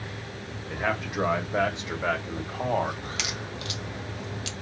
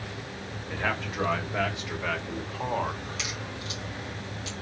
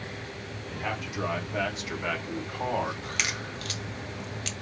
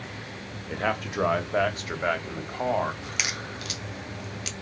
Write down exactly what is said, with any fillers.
They have to drive Baxter back in the car.